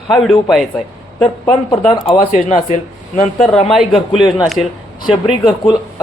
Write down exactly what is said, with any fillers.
हा व्हिडिओ पाहायचा आहे. तर पंतप्रधान आवास योजना असेल, नंतर रमाई घरकुल योजना असेल, शबरी घरकुल